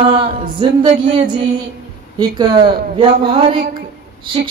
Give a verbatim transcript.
ज़िंदगी जी एक व्यावहारिक शिक्षा